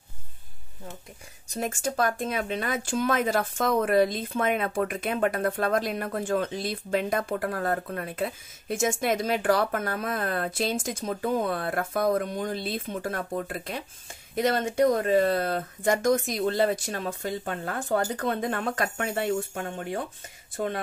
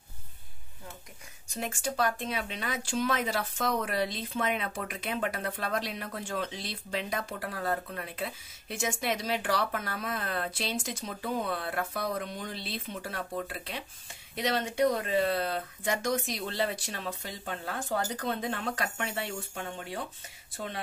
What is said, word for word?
Okay, so next பார்த்தீங்க அப்படின்னா சும்மா இது ரஃபாக ஒரு லீஃப் மாதிரி நான் போட்டிருக்கேன். பட் அந்த ஃப்ளவரில் இன்னும் கொஞ்சம் லீஃப் பெண்டாக போட்டால் நல்லாயிருக்கும்னு நினைக்கிறேன். இது ஜஸ்ட் நான் எதுவுமே ட்ரா பண்ணாமல் செயின் ஸ்டிச் மட்டும் ரஃபாக ஒரு மூணு லீஃப் மட்டும் நான் போட்டிருக்கேன். இதை வந்துட்டு ஒரு ஜர்தோசி உள்ளே வச்சு நம்ம ஃபில் பண்ணலாம். ஸோ அதுக்கு வந்து நம்ம கட் பண்ணி தான் யூஸ் பண்ண முடியும். ஸோ நான்